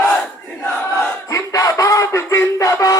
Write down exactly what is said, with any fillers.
জিন্দাবাদ জিন্দাবাদ